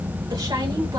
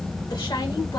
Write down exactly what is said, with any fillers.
The shining